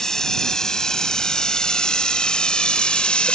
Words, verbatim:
(no speech)